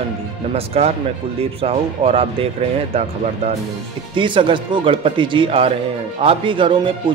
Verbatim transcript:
नमस्कार, मैं कुलदीप साहू और आप देख रहे हैं द खबरदार न्यूज। इकतीस अगस्त को गणपति जी आ रहे हैं। आप भी घरों में